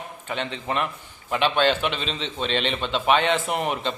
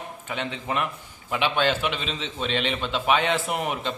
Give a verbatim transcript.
கல்யாணத்துக்கு போனால் வடை பாயாசத்தோட விருந்து, ஒரு இலையில் பார்த்தா பாயாசம், ஒரு கப்